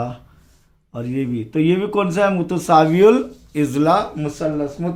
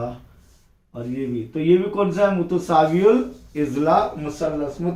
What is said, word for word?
और ये भी, तो ये भी कौन सा है, मुतसावियुल इज़ला मुसल्लस।